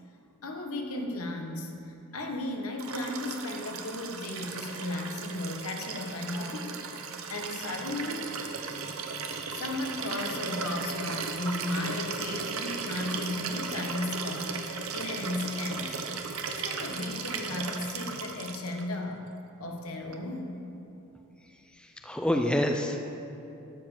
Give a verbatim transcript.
Our weekend plans. I mean, I plan to spend the whole day just relaxing or catching up on hobbies. And suddenly, someone calls the box from my vacation planning two times off in an instant. It's like a weekend has a secret agenda of their own. Oh, yes.